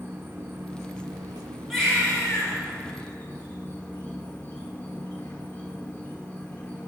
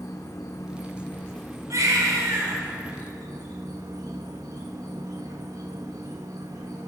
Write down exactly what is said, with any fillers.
(no speech)